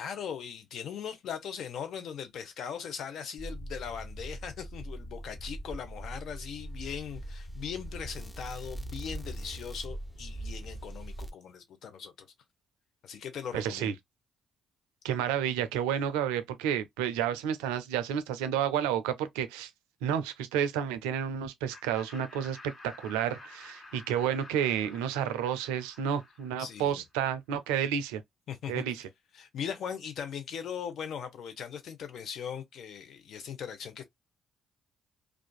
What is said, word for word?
Claro, y tienen unos platos enormes donde el pescado se sale así del- de la bandeja, el bocachico, la mojarra, así bien, bien presentado, bien delicioso y bien económico, como les gusta a nosotros. Así que te lo Ese recomiendo. sí. Qué maravilla, qué bueno, Gabriel, porque pues, ya se me están, ha- ya se me está haciendo agua a la boca porque no, es que ustedes también tienen unos pescados, una cosa espectacular y qué bueno que unos arroces, no, una Sí. posta, no, qué delicia, qué delicia. Mira, Juan, y también quiero, bueno, aprovechando esta intervención que, y esta interacción que